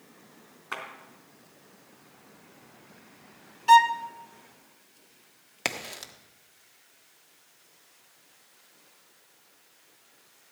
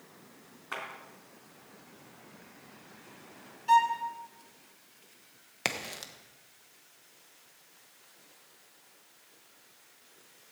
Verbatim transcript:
(no speech)